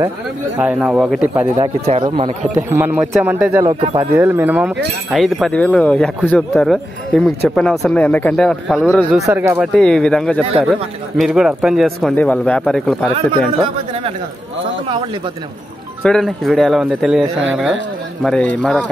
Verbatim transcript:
ఆయన ఒకటి పది దాకా ఇచ్చారు మనకైతే. మనం వచ్చామంటే చాలు ఒక పదివేలు మినిమం ఐదు పదివేలు ఎక్కువ చెప్తారు. ఇవి మీకు చెప్పిన అవసరం లేదు, ఎందుకంటే పలువురు చూస్తారు కాబట్టి ఈ విధంగా చెప్తారు. మీరు కూడా అర్థం చేసుకోండి వాళ్ళ వ్యాపారికుల పరిస్థితి ఏంటో. చూడండి వీడియో ఎలా ఉంది తెలియజేసాను కదా. మరి మరొక